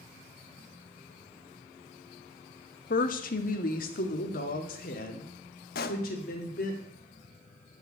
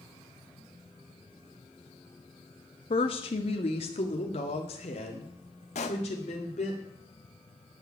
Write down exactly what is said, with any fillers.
First, he released the little dog's head, which had been bit